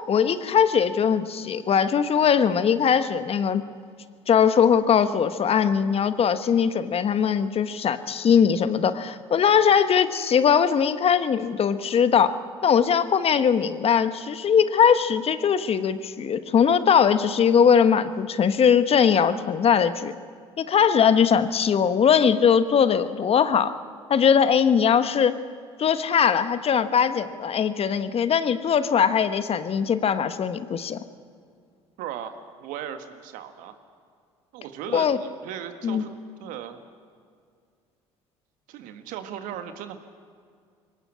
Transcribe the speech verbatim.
我一开始也觉得很奇怪，就是为什么一开始那个教授会告诉我说啊，你你要做好心理准备，他们就是想踢你什么的。我当时还觉得奇怪，为什么一开始你们都知道？但我现在后面就明白，其实一开始这就是一个局，从头到尾只是一个为了满足程序正义而存在的局。一开始他就想踢我，无论你最后做的有多好，他觉得哎，你要是做差了，他正儿八经的哎觉得你可以，但你做出来，他也得想尽一切办法说你不行。是啊，我也是这么想的。我觉得你们这个教授，嗯、对，就你们教授这样就真的